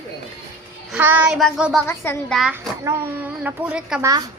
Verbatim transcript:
Hi, bago ba kasanda? Anong napulit ka ba?